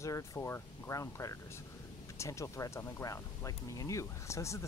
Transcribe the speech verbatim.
reserved for ground predators, potential threats on the ground, like me and you. So this is the